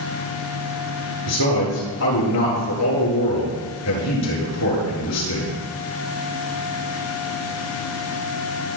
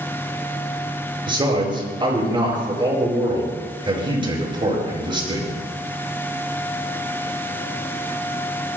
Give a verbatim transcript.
Besides, I would not for all the world have you take a part in this thing.